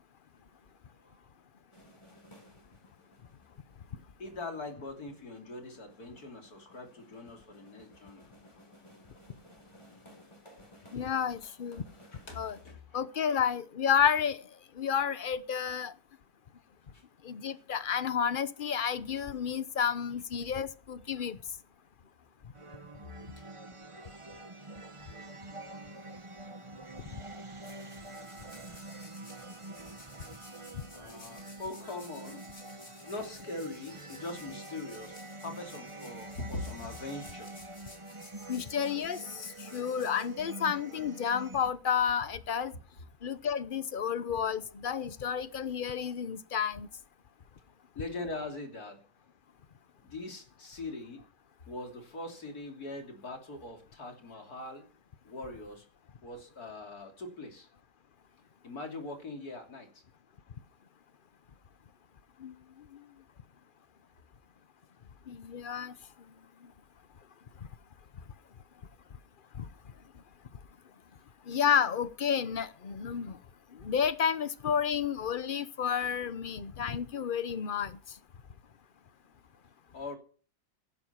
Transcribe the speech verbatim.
Hit that like button if you enjoyed this adventure and subscribe to join us for the next journey. Yeah, I should. Uh, okay, guys, we are we are at uh, Egypt, and honestly, I give me some serious spooky vibes. Uh, oh come on, it's not scary. It's just mysterious. Perfect some for, for some adventure. Mysterious, sure, until something jump out uh, at us. Look at these old walls. The historical here is instant. Legend has it that this city was the first city where the Battle of Taj Mahal warriors was uh, took place. Imagine walking here at night. Yeah, sure. Yeah, okay. N- n- daytime exploring only for me. Thank you very much. Or